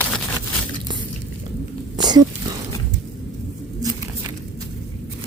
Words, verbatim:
ชึบ